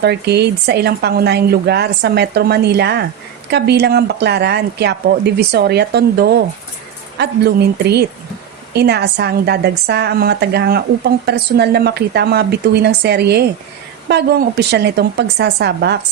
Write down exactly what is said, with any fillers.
motorcade sa ilang pangunahing lugar sa Metro Manila, kabilang ang Baclaran, Quiapo, Divisoria, Tondo at Blumentritt. Inaasahang dadagsa ang mga tagahanga upang personal na makita ang mga bituin ng serye bago ang opisyal nitong pagsasabak